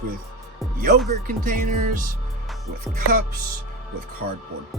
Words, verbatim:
with yogurt containers, with cups, with cardboard